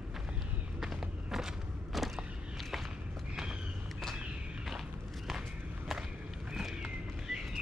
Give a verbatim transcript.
(no speech)